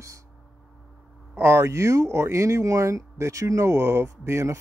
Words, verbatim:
Are you or anyone that you know of being affected?